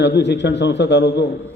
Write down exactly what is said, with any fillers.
अजून शिक्षण संस्था चालवतो.